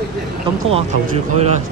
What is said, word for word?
咁科學投注區咧